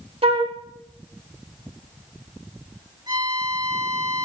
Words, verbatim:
(no speech)